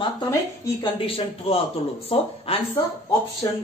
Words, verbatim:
മാത്രമേ ഈ condition true ആകത്തുള്ളൂ. So answer option